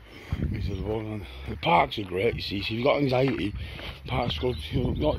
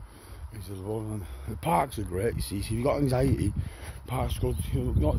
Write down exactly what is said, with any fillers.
Here's the other one. The parks are great, you see. So if you've got anxiety, parks good. You know,